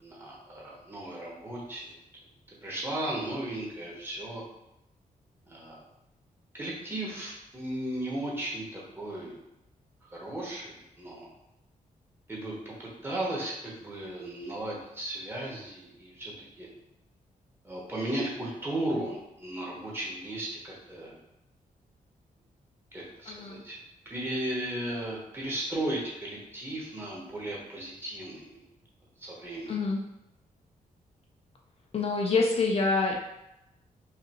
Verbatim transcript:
на ра новой работе. Ты пришла новенькая, всё. А, коллектив не очень такой хороший, но ты бы попыталась как бы наладить связи и всё-таки, а, поменять культуру на рабочем месте, как-то как это Мгм. сказать, пере перестроить коллектив на более позитивный со временем. Мгм. Но если я